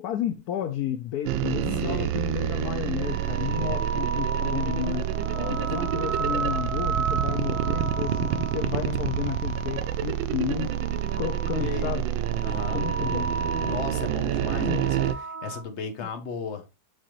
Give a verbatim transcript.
quase um pó de bacon, sal da maionese, cara, um pó de quando você vai no hambúrguer, você vai mordendo, você vai mordendo aquele bacon, crocante, sabe? Nossa, é bom demais, né? Essa do bacon é uma boa.